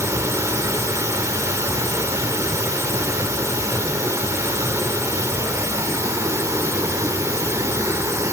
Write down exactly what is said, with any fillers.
(no speech)